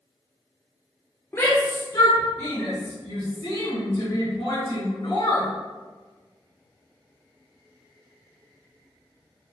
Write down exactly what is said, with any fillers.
Mister Penis, you seem to be pointing north.